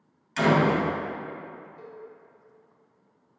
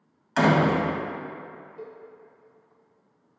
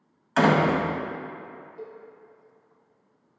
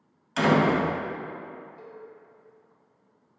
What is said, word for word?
(no speech)